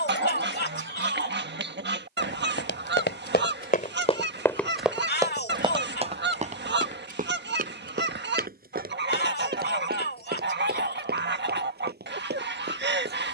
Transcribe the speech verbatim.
(no speech)